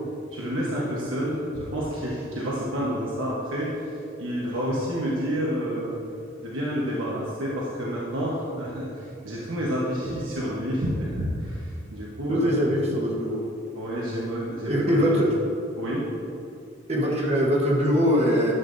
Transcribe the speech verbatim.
Je le laisse un peu seul. Je pense qu'il qu'il va se plaindre de ça après. Il va aussi me dire euh, de bien le débarrasser parce que maintenant, j'ai tous mes amis sur lui. Du coup, vous avez vu sur votre bureau. Oui, j'ai. Et, et votre. Oui. Et votre, votre bureau est.